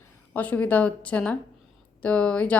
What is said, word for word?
অসুবিধা হচ্ছে না। তো এই